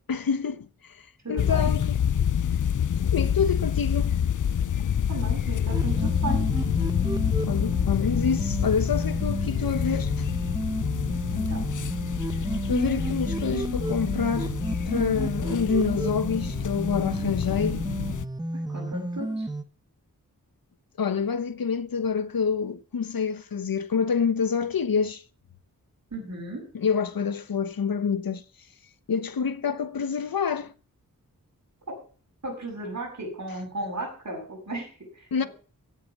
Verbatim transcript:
Tudo Então, bem? comigo tudo e contigo. Também, por acaso tudo bem. Olha, ao menos isso. Olha, só sei que eu aqui estou a ver. Então, Estou a ver aqui umas coisas para comprar para um dos meus hobbies que eu agora arranjei. vai conta tudo. Olha, basicamente agora que eu comecei a fazer, como eu tenho muitas orquídeas Uhum. e eu gosto bem das flores, são bem bonitas, eu descobri que dá para preservar. Co- Para preservar aqui com, com laca? Ou como é que. Não,